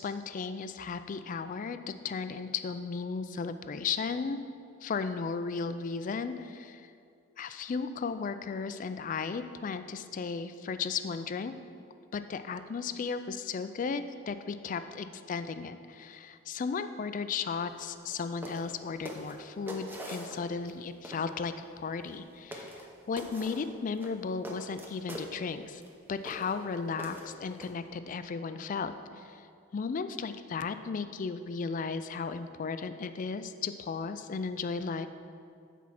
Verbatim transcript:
spontaneous happy hour that turned into a mini celebration for no real reason. A few coworkers and I planned to stay for just one drink, but the atmosphere was so good that we kept extending it. Someone ordered shots, someone else ordered more food, and suddenly it felt like a party. What made it memorable wasn't even the drinks, but how relaxed and connected everyone felt. Moments like that make you realize how important it is to pause and enjoy life